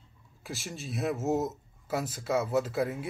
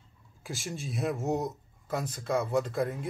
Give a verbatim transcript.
कृष्ण जी हैं वो कंस का वध करेंगे।